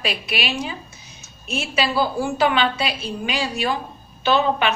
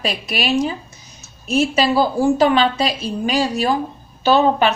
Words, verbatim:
pequeña y tengo un tomate y medio, todo partido.